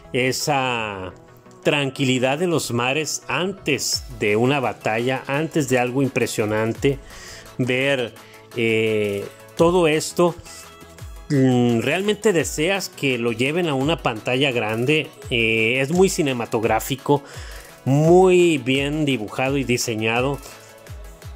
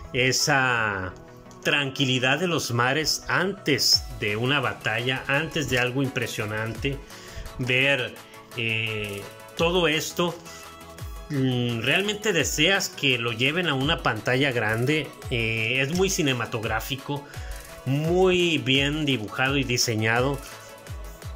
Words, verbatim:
esa tranquilidad de los mares antes de una batalla, antes de algo impresionante. Ver eh, todo esto, realmente deseas que lo lleven a una pantalla grande. Eh, es muy cinematográfico, muy bien dibujado y diseñado.